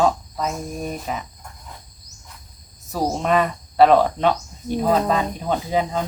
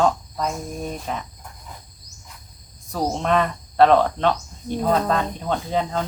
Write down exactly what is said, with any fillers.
เนาะไปกะสู่มาตลอดเนาะคิดฮอดบ้านคิดฮอดเพื่อนเฮา